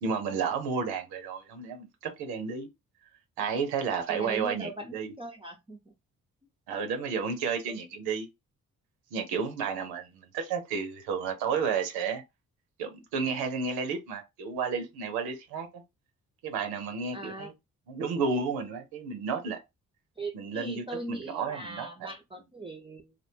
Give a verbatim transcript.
nhưng mà mình lỡ mua đàn về rồi, không lẽ mình cất cái đàn đi. Đấy, thế là phải quay qua nhạc indie. Ừ, đến bây giờ vẫn chơi chơi nhạc indie. Nhạc kiểu bài nào mình mình thích á thì thường là tối về sẽ kiểu tôi nghe hay nghe playlist mà kiểu qua playlist này qua playlist khác á, cái bài nào mà nghe kiểu thấy à. đúng gu của mình quá cái mình note lại, thì, mình lên YouTube mình gõ ra mình note lại. Bạn có thể